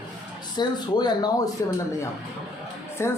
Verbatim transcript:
sense हो या ना हो इससे मतलब नहीं आपको, सेंस